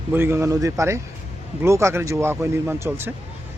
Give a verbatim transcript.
বুড়িগঙ্গা নদীর পারে গ্লো কাকের জোয়া আঁকোয় নির্মাণ চলছে।